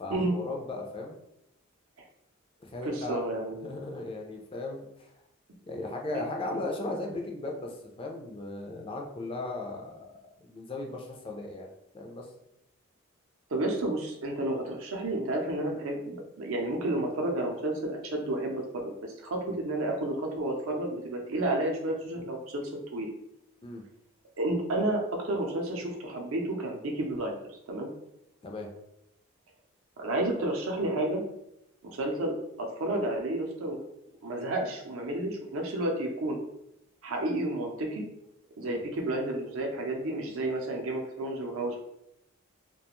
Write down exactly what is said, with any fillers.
امم فحوارات بقى، فاهم؟ تخيل انت قصة عامل يعني. يعني فاهم، يعني حاجة حاجة عاملة شبه زي بريكنج باد، بس فاهم آه، العالم كلها من زاوية البشرة السوداء يعني، فاهم؟ بس طب يا اسطى بص، انت لو هترشح لي، انت عارف ان انا بحب يعني ممكن لما اتفرج على مسلسل اتشد واحب اتفرج، بس خطوة ان انا اخد الخطوة واتفرج بتبقى تقيلة عليا شوية، خصوصا لو مسلسل طويل. امم انت انا اكتر مسلسل شفته حبيته كان بيكي بلايندرز، تمام. تمام. انا عايزك ترشح لي حاجة، مسلسل اتفرج عليه يا اسطى وما ازهقش وما ملش، وفي نفس الوقت يكون حقيقي ومنطقي، زي بيكي بلايندرز، وزي الحاجات دي، مش زي مثلا جيم اوف ثرونز وهاوس